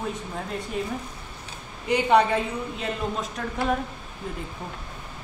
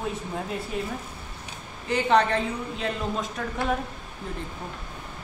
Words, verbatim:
इसमें वैसे में एक आ गया यू येलो मस्टर्ड कलर, ये देखो